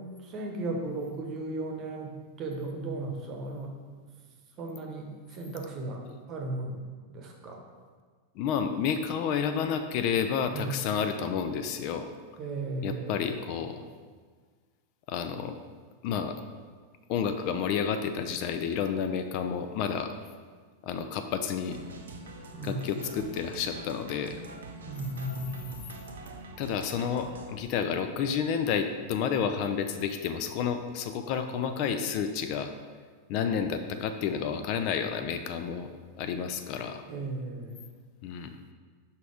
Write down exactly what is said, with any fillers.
せんきゅうひゃくろくじゅうよねんってど、どうなんですか、あの、そんなに選択肢があるものですか？まあメーカーを選ばなければたくさんあると思うんですよ。やっぱりこうあのまあ音楽が盛り上がっていた時代でいろんなメーカーもまだあの活発に楽器を作ってらっしゃったので、ただそのギターがろくじゅうねんだいとまでは判別できても、そこのそこから細かい数値が何年だったかっていうのが分からないようなメーカーもありますから、うん